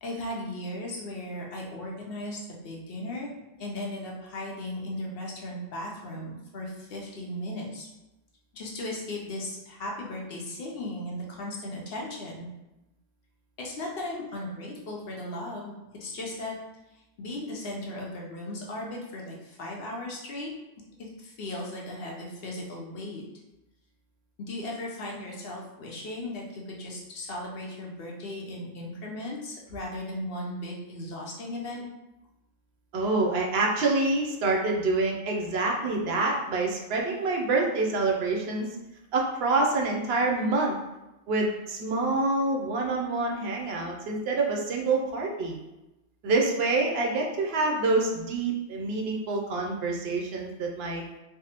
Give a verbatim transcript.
I've had years where I organized a big dinner and ended up hiding in the restaurant bathroom for fifteen minutes just to escape this happy birthday singing and the constant attention. It's not that I'm ungrateful for the love, it's just that being the center of the room's orbit for like five hours straight, it feels like a heavy physical weight. Do you ever find yourself wishing that you could just celebrate your birthday in increments rather than one big exhausting event? Oh, I actually started doing exactly that by spreading my birthday celebrations across an entire month with small one on one hangouts instead of a single party. This way, I get to have those deep, meaningful conversations that my